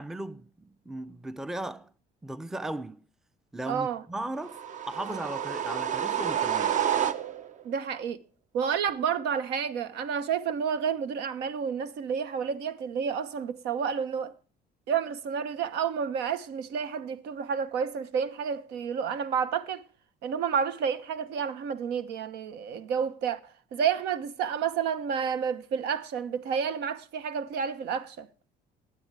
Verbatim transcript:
اعمله بطريقه دقيقه قوي لو مش اه، هعرف احافظ على تاريخ على تاريخهم وكلامهم. ده حقيقي. واقول لك برضه على حاجه، انا شايفه ان هو غير مدير اعماله والناس اللي هي حواليه ديت اللي هي اصلا بتسوق له ان هو يعمل السيناريو ده، او ما بقاش مش لاقي حد يكتب له حاجه كويسه، مش لاقيين حاجه يقولوا. انا بعتقد ان هما ما عادوش لاقيين حاجه تليق على محمد هنيدي، يعني الجو بتاع زي احمد السقا مثلا، ما ما في الاكشن بتهيالي ما عادش في حاجه بتليق عليه في الاكشن.